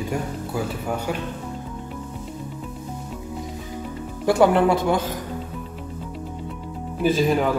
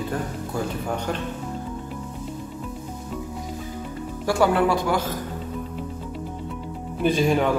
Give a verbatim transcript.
كده كواليتي فاخر. نطلع من المطبخ نجي هنا على